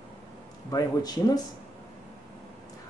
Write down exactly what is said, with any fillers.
Vai em rotinas.